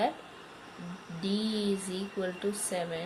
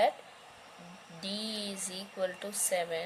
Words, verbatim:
that d is equal to seven.